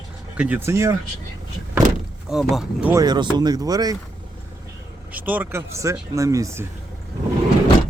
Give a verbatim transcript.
кондиціонер, оба, двоє розсувних дверей, шторка, все на місці.